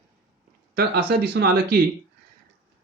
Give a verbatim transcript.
तर असं दिसून आलं की